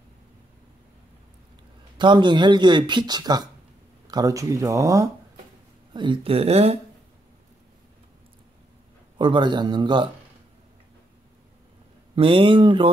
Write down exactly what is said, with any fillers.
다음 중 헬기의 피치각 가로축이죠. 일대에 올바르지 않는 것. 메인 로